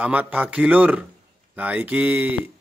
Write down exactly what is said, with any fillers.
Selamat pagi lur. Nah iki